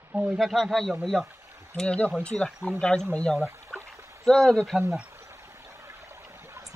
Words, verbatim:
摸一下看看有没有，没有就回去了，应该是没有了。这个坑呢、啊。